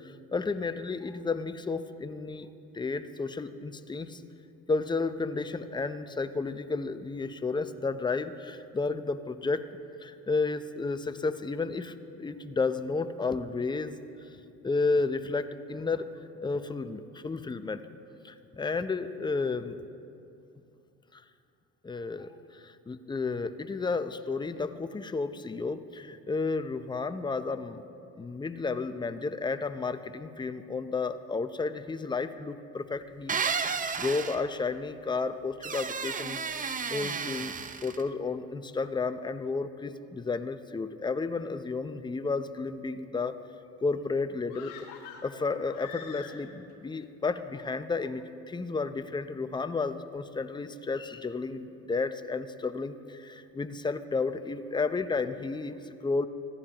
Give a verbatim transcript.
Ultimately, it is a mix of innate social instincts, cultural condition, and psychological reassurance that drive the, the project uh, is, uh, success, even if it does not always uh, reflect inner uh, full, fulfillment. And um uh, uh, it is a story. The coffee shop C E O, uh, Ruhan, was a mid-level manager at a marketing firm. On the outside, his life looked perfect. He drove a shiny car, posted a vacation uh, photos on Instagram, and wore crisp designer suit. Everyone assumed he was climbing the corporate ladder effor- uh, effortlessly. Be- But behind the image, things were different. Ruhan was constantly stressed, juggling debts and struggling with self doubt. Every time he scrolled